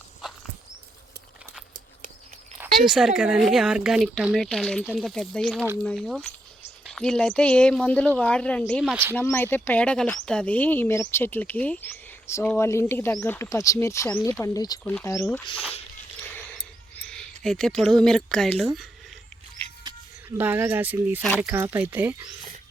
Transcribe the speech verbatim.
చూసారు కదండి ఆర్గానిక్ టమాటాలు ఎంతెంత పెద్దగా ఉన్నాయో. వీళ్ళైతే ఏ మందులు వాడరండి. మా చిన్నమ్మ అయితే పేడ కలుపుతుంది ఈ మిరప చెట్లకి. సో వాళ్ళ ఇంటికి తగ్గట్టు పచ్చిమిర్చి అన్నీ పండించుకుంటారు. అయితే పొడవు మిరపకాయలు బాగా కాసింది ఈసారి కాపు అయితే.